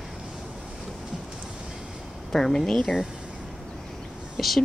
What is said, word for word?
Furminator. It should